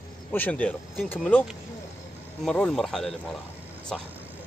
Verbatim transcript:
واش نديرو؟ كي نكملو نمروا للمرحله اللي موراها. صح.